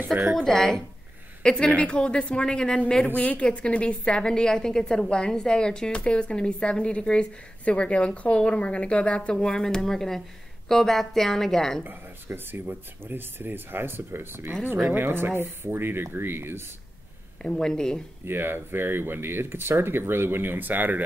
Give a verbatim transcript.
It's Very a cold, cold day. It's going to yeah. be cold this morning, and then midweek it's going to be seventy. I think it said Wednesday or Tuesday was going to be seventy degrees. So we're going cold, and we're going to go back to warm, and then we're going to go back down again. Oh, let's go see what's what is today's high supposed to be. I don't know. Right now it's like forty degrees. And windy. Yeah, very windy. It could start to get really windy on Saturday.